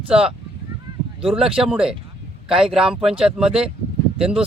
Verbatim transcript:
चा दुर्लक्षामुळे काही ग्रामपंचायतमध्ये तेंदू